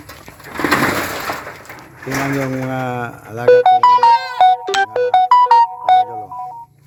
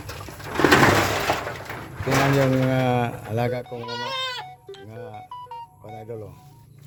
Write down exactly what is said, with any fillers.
Tingnan yung uh, alaga kong